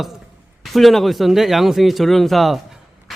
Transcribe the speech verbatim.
훈련하고 있었는데 양승희 조련사